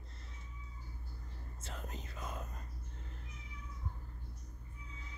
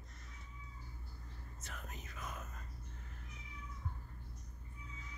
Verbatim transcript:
Ça arrive.